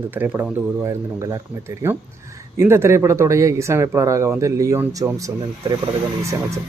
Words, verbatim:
இந்த திரைப்படம் வந்து உருவாயிருந்துன்னு உங்கள் எல்லாருக்குமே தெரியும். இந்த திரைப்படத்துடைய இசையமைப்பாளராக வந்து லியோன் ஜோம்ஸ் வந்து இந்த திரைப்படத்துக்கு வந்து இசையமைச்சிருக்காங்க.